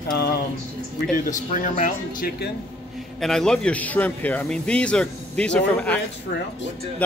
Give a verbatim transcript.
Um, we do the Springer Mountain chicken. And I love your shrimp here. I mean, these are these Royal are from Red shrimp.